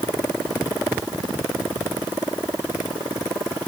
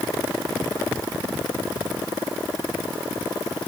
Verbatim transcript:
(no speech)